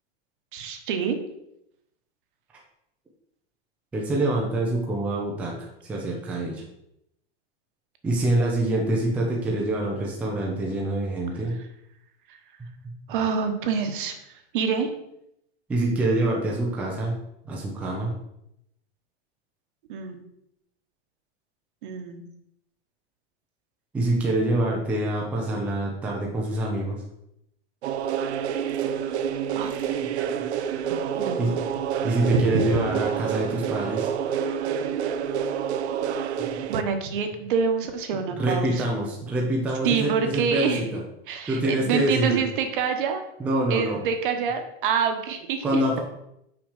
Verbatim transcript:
Sí, Él se levanta de su cómoda butaca, se acerca a ella. Y si en la siguiente cita te quieres llevar a un restaurante lleno de gente, ah, pues iré. y si quiere llevarte a su casa, a su cama, Mm, mm. y si quiere llevarte a pasar la tarde con sus amigos, y, y si te quieres llevar a casa de tus padres, Bueno, aquí debemos hacer una pausa. repitamos, repitamos Sí, ese, ese pedacito. porque Tú tienes no que entiendo si decirme, este calla no, no, es no. de callar. Ah, ok. Cuando, apa-